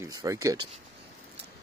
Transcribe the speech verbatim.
He was very good.